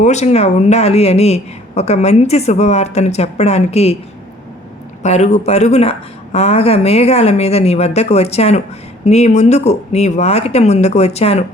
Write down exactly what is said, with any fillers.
సంతోషంగా ఉండాలి అని ఒక మంచి శుభవార్తను చెప్పడానికి పరుగు పరుగున ఆగ మేఘాల మీద నీ వద్దకు వచ్చాను, నీ ముందుకు నీ వాకిట ముందుకు వచ్చాను.